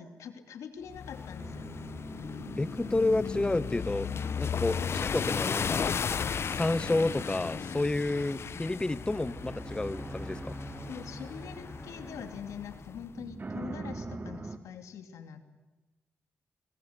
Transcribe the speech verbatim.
食べ食べきれなかったんですよ。ベクトルが違うっていうと、なんかこう視力の干渉とかそういうピリピリともまた違う感じですか？そう、しびれる系では全然なくて、本当に唐辛子とかのスパイシーさなん